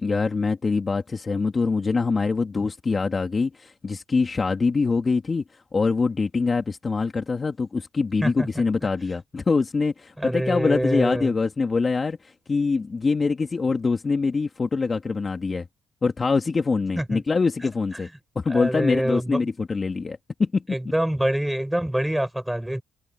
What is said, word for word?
यार मैं तेरी बात से सहमत हूँ, और मुझे ना हमारे वो दोस्त की याद आ गई जिसकी शादी भी हो गई थी, और वो डेटिंग ऐप इस्तेमाल करता था, तो उसकी बीवी को किसी ने बता दिया तो उसने, पता है अरे क्या बोला, तुझे याद ही होगा, उसने बोला यार कि ये मेरे किसी और दोस्त ने मेरी फ़ोटो लगा कर बना दी है, और था उसी के फ़ोन में, निकला भी उसी के फ़ोन से, और बोलता है अरे मेरे दोस्त ने ब- मेरी फ़ोटो ले ली है एकदम बड़ी एकदम बड़ी आफत आ गई।